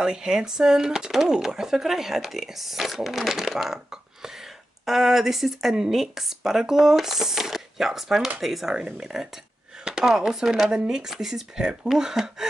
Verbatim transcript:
Sally Hansen. Oh, I forgot I had this. So I'll let it back. Uh, this is a NYX Butter Gloss. Yeah, I'll explain what these are in a minute. Oh, also another NYX. This is purple.